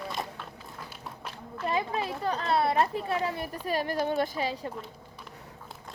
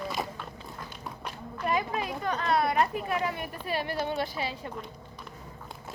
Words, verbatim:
প্রায় প্রায় তো রাফি আর আমি হইতেছে আমি যেমন বাসায় আইসা বলি